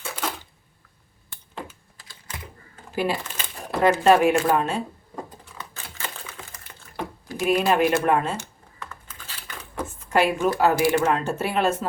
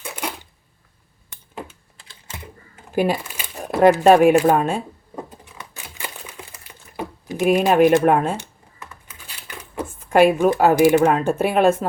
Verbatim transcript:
പിന്നെ red available ആണ്, green available ആണ്, സ്കൈ ബ്ലൂ അവൈലബിൾ ആണ്. ഇത്രയും കളേഴ്സ്